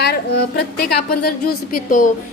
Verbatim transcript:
प्रत्येक आपण जर ज्यूस पितो